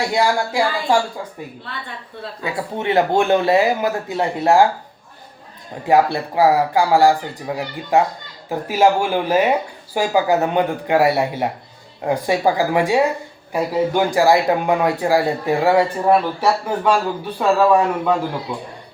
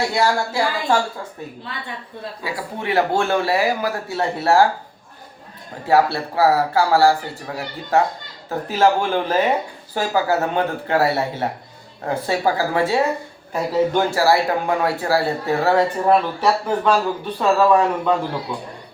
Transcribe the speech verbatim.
हे आणा ते आणा चालूच असतं. माझा एका पुरीला बोलवलंय मदतीला, हिला ती आपल्या कामाला असायची बघा गीता, तर तिला बोलवलंय स्वयंपाकात मदत करायला. हिला स्वयंपाकात म्हणजे काही काही दोन चार आयटम बनवायचे राहिले, ते रव्याचे रांडू त्यातनंच बांधू, दुसरा रवा आणून बांधू नको.